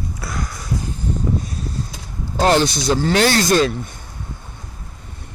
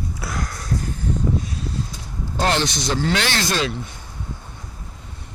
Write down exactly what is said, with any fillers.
Oh, this is amazing.